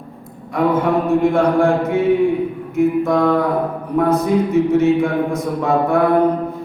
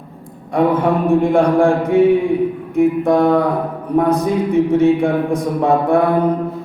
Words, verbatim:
Alhamdulillah lagi kita masih diberikan kesempatan